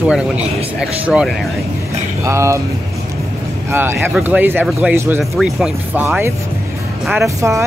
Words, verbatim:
What I'm going to use, extraordinary. Um, uh, Everglaze, Everglaze was a three point five out of five.